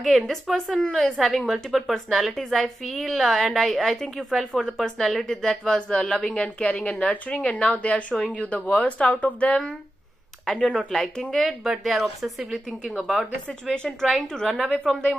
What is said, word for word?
Again, this person is having multiple personalities, I feel, uh, and I, I think you fell for the personality that was uh, loving and caring and nurturing, and now they are showing you the worst out of them, and you're not liking it, but they are obsessively thinking about this situation, trying to run away from the